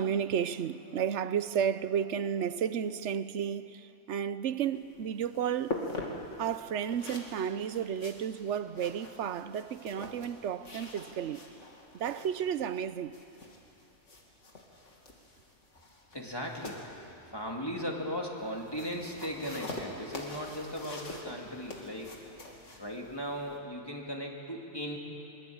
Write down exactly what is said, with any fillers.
communication. Like have you said, we can message instantly, and we can video call our friends and families or relatives who are very far that we cannot even talk to them physically. That feature is amazing. Exactly. Families across continents stay connected. This is not just about the country. Like right now, you can connect to in